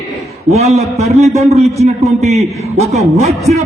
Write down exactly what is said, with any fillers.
వాళ్ళ తల్లిదండ్రులు ఇచ్చినటువంటి ఒక వజ్ర